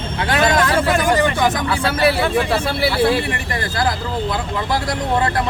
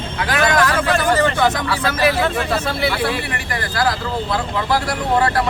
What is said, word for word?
Assembly ನಡೀತಾ ಇದೆ sir. ಅದ್ರ ಹೊರಭಾಗದಲ್ಲೂ ಹೋರಾಟ